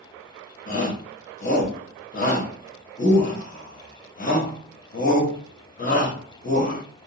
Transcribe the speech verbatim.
(no speech)